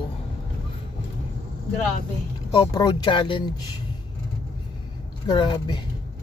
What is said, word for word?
Grabe. Off-road challenge. Grabe.